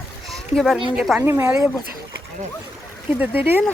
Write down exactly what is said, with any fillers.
இங்கே பாருங்க, இங்கே தண்ணி மேலேயே போகுது. இது திடீர்னு